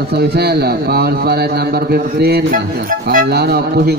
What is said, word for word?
Selesai, power parade number fifteen. Kalau pushing